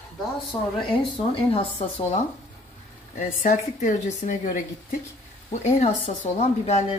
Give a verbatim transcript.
Daha sonra en son en hassas olan e, sertlik derecesine göre gittik. Bu en hassas olan biberleri